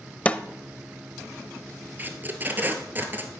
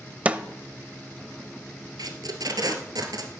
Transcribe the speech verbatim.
(no speech)